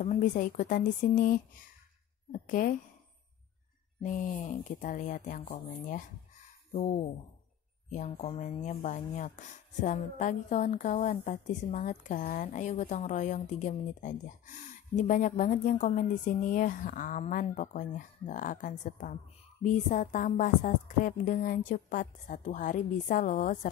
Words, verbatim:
teman bisa ikutan di sini. Oke. Nih, kita lihat yang komen ya. Tuh, yang komennya banyak. Selamat pagi kawan-kawan, pasti semangat kan? Ayo gotong royong tiga menit aja. Ini banyak banget yang komen di sini ya. Aman pokoknya, nggak akan spam. Bisa tambah subscribe dengan cepat. Satu hari bisa loh